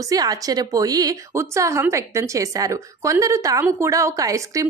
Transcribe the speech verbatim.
చూసి ఆశ్చర్యపోయి ఉత్సాహం వ్యక్తం చేశారు. కొందరు తాము కూడా ఒక ఐస్ క్రీమ్